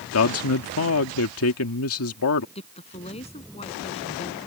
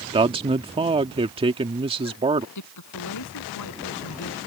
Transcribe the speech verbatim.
Dodson and Fogg have taken Missus Bartle. If the